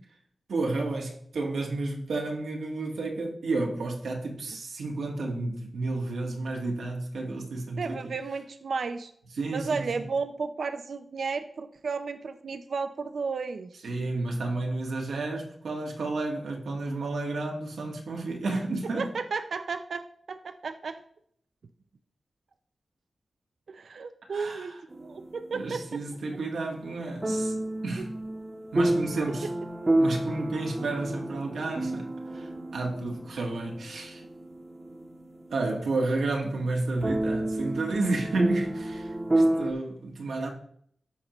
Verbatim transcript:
Porra, eu acho que estou mesmo a esgotar na minha biblioteca e eu aposto que há tipo cinquenta mil vezes mais ditados que aqueles que dissemos Deve aqui. haver muitos mais. Sim, Mas sim, olha, é sim. bom poupares o dinheiro porque homem prevenido vale por dois. Sim, mas também não exageres, porque quando a escola é, quando a esmola é grande, o som desconfia. Muito bom. É preciso ter cuidado com esse. Mas conhecemos, mas como quem espera sempre alcança, há de tudo correr bem. Olha, porra, grande conversa de idade. Sinto a dizer que estou a tomar a